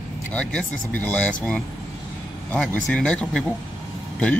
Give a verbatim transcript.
I guess this will be the last one. All right, we'll see you in the next one, people. Peace.